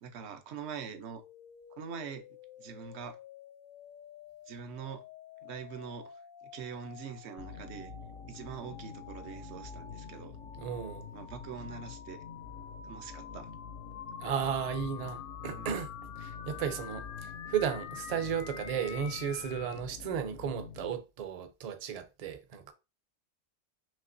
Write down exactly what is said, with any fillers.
だからこの前のこの前自分が自分のライブの軽音人生の中で一番大きいところで演奏したんですけど、まあ、爆音鳴らして楽しかった。ああいいなやっぱりその普段スタジオとかで練習するあの室内にこもった音とは違ってなんか